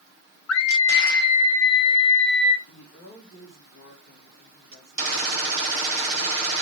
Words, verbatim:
He knows this is working.